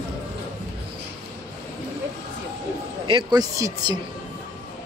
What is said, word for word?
Эко-Сити.